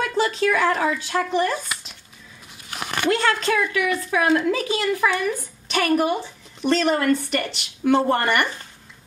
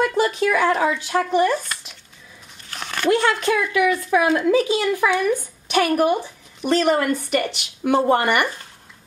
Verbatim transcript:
Quick look here at our checklist. We have characters from Mickey and Friends, Tangled, Lilo and Stitch, Moana,